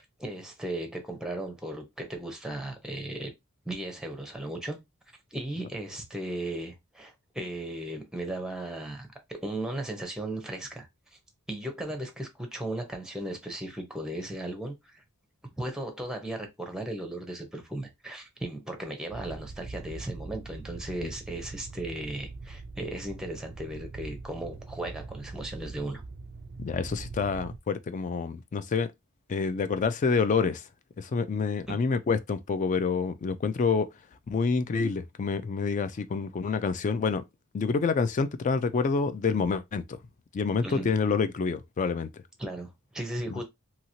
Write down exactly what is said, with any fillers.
este, que compraron por, ¿qué te gusta? Eh, diez euros a lo mucho. Y este, eh, me daba un- una sensación fresca. Y yo cada vez que escucho una canción en específico de ese álbum, puedo todavía recordar el olor de ese perfume y porque me lleva a la nostalgia de ese momento. Entonces es este, es interesante ver que cómo juega con las emociones de uno. Ya, eso sí está fuerte, como, no sé, eh, de acordarse de olores. Eso me- me- a mí me cuesta un poco, pero lo encuentro muy increíble que me, me diga así con, con una canción. Bueno, yo creo que la canción te trae el recuerdo del momento, y el momento Ujú, tiene el olor incluido, probablemente. claro. Sí, sí, sí,